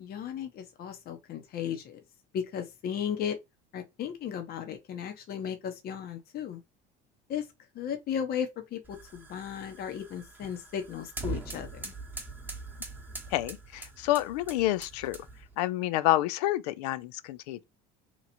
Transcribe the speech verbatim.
Yawning is also contagious because seeing it or thinking about it can actually make us yawn too. This could be a way for people to bond or even send signals to each other. Okay, so it really is true. I mean, I've always heard that yawning is contagious.